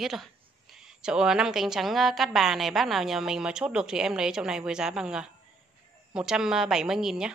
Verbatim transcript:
Hết rồi. Chậu năm cánh trắng Cát Bà này, bác nào nhà mình mà chốt được thì em lấy chậu này với giá bằng một trăm bảy mươi nghìn nhé.